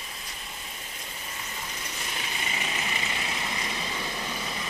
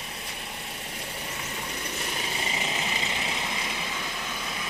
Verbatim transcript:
(no speech)